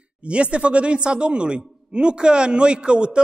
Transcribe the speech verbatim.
Este făgăduința Domnului. Nu că noi căutăm